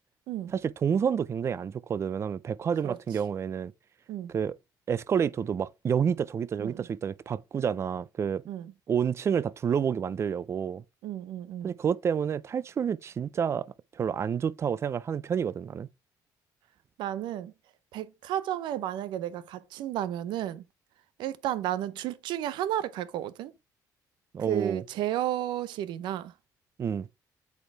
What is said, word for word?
음. 사실 동선도 굉장히 안 좋거든. 왜냐면 백화점 같은 그렇지. 경우에는 음. 그 에스컬레이터도 막 여기 있다 저기 있다 저기 있다 음. 저기 있다 이렇게 바꾸잖아. 그 음. 온 층을 다 둘러보게 만들려고. 음. 음. 사실 음. 그것 때문에 탈출이 진짜 별로 안 좋다고 생각을 하는 편이거든, 나는. 나는 백화점에 만약에 내가 갇힌다면은 일단 나는 둘 중에 하나를 갈 거거든. 그 오, 제어실이나 음.